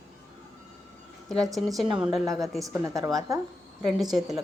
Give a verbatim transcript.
ఇలా చిన్న చిన్న ఉండల్లాగా తీసుకున్న తర్వాత రెండు చేతులకు